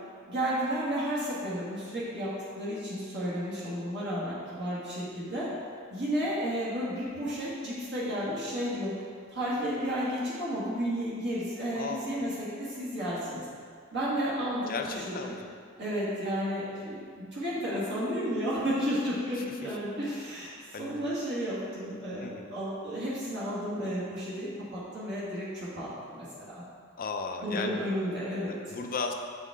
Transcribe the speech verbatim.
Geldiler ve her seferinde sürekli yaptıkları için söylemiş olmama rağmen kibar bir şekilde yine e, böyle bir poşet cipsle gelmiş şey diyor. Tarihleri bir ay geçip ama bugün yeriz. E, biz yemesek de siz yersiniz. Ben de aldım. Gerçekten mi? Evet yani çok enteresan değil mi ya? Sonra şey yaptım. E, al, hepsini aldım ve poşeti kapattım ve direkt çöpe attım mesela. Aa, yani önümde, evet. Burada